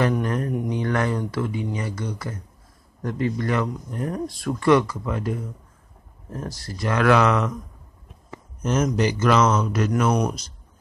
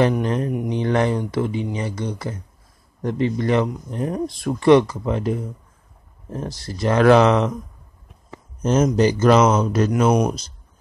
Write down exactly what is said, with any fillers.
eh, nilai untuk diniagakan. Tapi beliau eh, suka kepada eh, sejarah, eh, background of the notes,